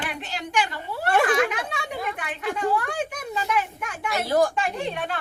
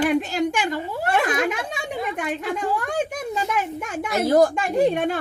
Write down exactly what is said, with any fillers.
เห็นพี่เอ็มเต้นเขาโอ้ยหาน้ำน้ำในใจค่ะโอ้ยเต้นได้ได้ได้ได้ที่แล้วเนาะ